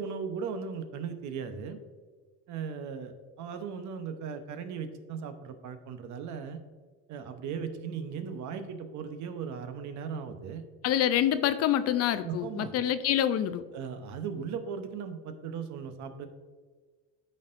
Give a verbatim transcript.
உணவு கூட வந்து அவங்களுக்கு கண்ணுக்கு தெரியாது. அ அதுவும் வந்து அவங்க க கரண்டிய வச்சு தான் சாப்பிடுற பழக்கம்ன்றதால, அ அப்படியே வச்சுக்கின்னு இங்கேருந்து வாய்க்கிட்ட போறதுக்கே ஒரு அரை மணி நேரம் ஆவுது. அதுல ரெண்டு பற்க மட்டும் தான் இருக்கும். ஆமாமா. மத்ததுல கீழ விழுந்துடும். அ அது உள்ள போறதுக்கு நம்ம பத்து தடவ சொல்லணும் சாப்பிடு